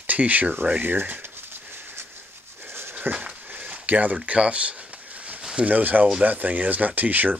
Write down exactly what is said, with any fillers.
t-shirt right here. Gathered cuffs. Who knows how old that thing is? Not t-shirt,